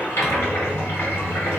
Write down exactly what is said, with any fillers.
(no speech)